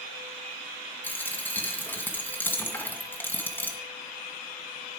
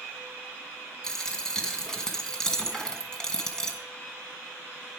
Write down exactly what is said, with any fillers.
(no speech)